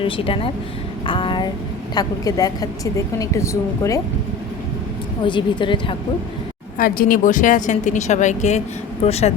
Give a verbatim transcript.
রশি টানার। আর ঠাকুরকে দেখাচ্ছি, দেখুন একটু জুম করে, ওই যে ভিতরে ঠাকুর। আর যিনি বসে আছেন তিনি সবাইকে প্রসাদ